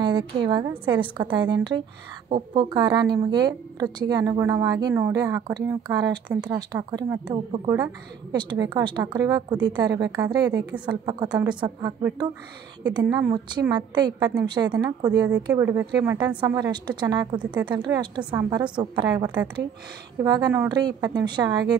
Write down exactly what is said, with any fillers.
ಇದಕ್ಕೆ ಇವಾಗ ಸೇರಿಸ್ಕೊತಾ ಇದ್ದೀನಿ ರೀ. ಉಪ್ಪು ಖಾರ ನಿಮಗೆ ರುಚಿಗೆ ಅನುಗುಣವಾಗಿ ನೋಡಿ ಹಾಕೋರಿ. ನೀವು ಖಾರ ಎಷ್ಟು ತಿಂತೀರ ಅಷ್ಟು ಹಾಕೋರಿ, ಮತ್ತು ಉಪ್ಪು ಕೂಡ ಎಷ್ಟು ಬೇಕೋ ಅಷ್ಟು ಹಾಕೋರಿ. ಇವಾಗ ಕುದೀತಾ ಇರಬೇಕಾದ್ರೆ ಇದಕ್ಕೆ ಸ್ವಲ್ಪ ಕೊತ್ತಂಬರಿ ಸೊಪ್ಪು ಹಾಕಿಬಿಟ್ಟು ಇದನ್ನು ಮುಚ್ಚಿ ಮತ್ತೆ ಇಪ್ಪತ್ತು ನಿಮಿಷ ಇದನ್ನು ಕುದಿಯೋದಕ್ಕೆ ಬಿಡಬೇಕು ರೀ. ಮಟನ್ ಸಾಂಬಾರು ಎಷ್ಟು ಚೆನ್ನಾಗಿ ಕುದಿತೈತಲ್ರಿ ಅಷ್ಟು ಸಾಂಬಾರು ಸೂಪರಾಗಿ ಬರ್ತೈತೆ ರೀ. ಇವಾಗ ನೋಡಿರಿ ಇಪ್ಪತ್ತು ನಿಮಿಷ ಆಗೈತೆ.